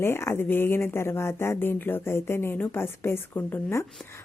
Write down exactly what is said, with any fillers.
అది వేగిన తర్వాత దీంట్లోకి అయితే నేను పసుపు వేసుకుంటున్నా.